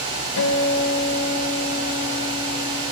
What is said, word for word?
(no speech)